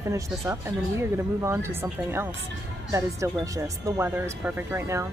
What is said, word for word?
finish this up, and then we are going to move on to something else that is delicious. The weather is perfect right now.